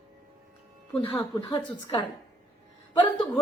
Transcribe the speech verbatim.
पुन्हा पुन्हा चुचकारलं, परंतु